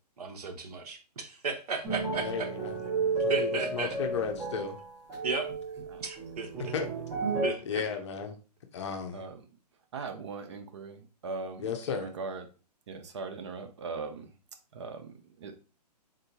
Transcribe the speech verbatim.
I said too much. Smoke cigarettes still. Yep. Yeah, man. Um, um, I have one inquiry. Um, yes, sir. In regard, yeah, sorry to interrupt. Um, um, it,